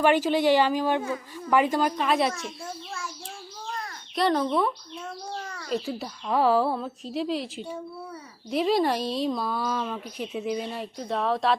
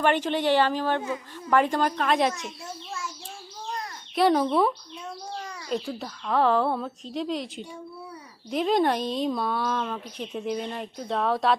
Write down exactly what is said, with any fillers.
বাড়ি চলে যাই, আমি আবার বাড়িতে আমার কাজ আছে। কেন গো? একটু দাও, আমার খিদে পেয়েছি। দেবে না? এই মা আমাকে খেতে দেবে না? একটু দাও। তা